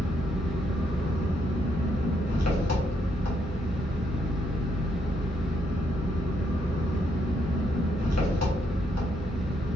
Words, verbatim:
(no speech)